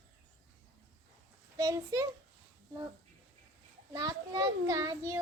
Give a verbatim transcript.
Pencil? No. Knock knock, got you.